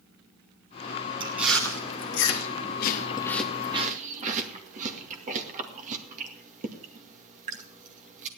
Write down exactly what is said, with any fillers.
(no speech)